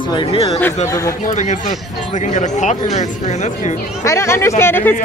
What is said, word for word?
right here is that they're reporting it so, so they can get a copyright screen. That's cute. So I don't understand if it's